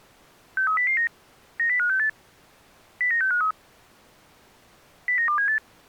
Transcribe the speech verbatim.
(no speech)